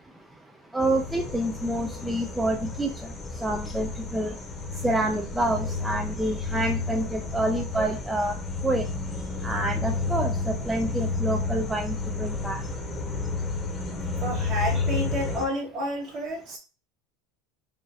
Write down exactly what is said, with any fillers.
Uh, fittings mostly for the kitchen, some beautiful ceramic bowls, and the hand-painted olive oil uh, quail, and of course, uh, plenty of local wine to bring back. For hand painted olive oil crates?